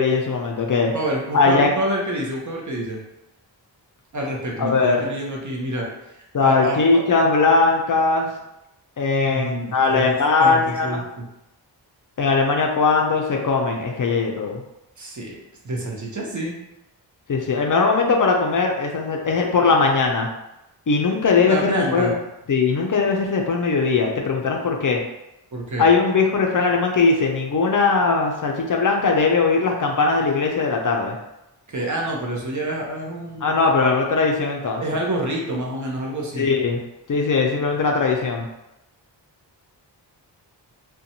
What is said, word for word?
en su momento, que A ver, busca, busca a allá, ver qué dice, busca a ver qué dice al respecto, a mientras yo estoy ver, leyendo aquí. Mira, a- a- a- salchichas blancas en mm, interesante ese Alemania. dato. En Alemania, ¿cuándo se comen? Es que hay de todo. Sí, de salchicha sí. Sí, sí. El mejor momento para comer es, es por la mañana. Y nunca debe La ser después, blanca, sí, nunca debe ser después del mediodía. Te preguntarás por qué. ¿por Hay qué? un viejo refrán alemán que dice, ninguna salchicha blanca debe oír las campanas de la iglesia de la tarde. Que, ah, no, pero eso ya es Ah, un, no, pero es tradición es entonces. algo rito, más o menos, algo así. Sí, sí, sí, es simplemente una tradición.